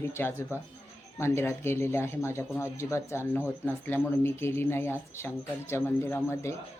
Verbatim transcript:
हिच्या आजोबा मंदिरात गेलेले आहे. माझ्याकडून अजिबात चालणं होत नसल्यामुळे मी गेली नाही आज शंकरच्या मंदिरामध्ये.